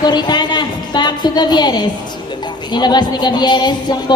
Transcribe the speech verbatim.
Coritana, back to Gavieres. Nilabas ni Gavieres yung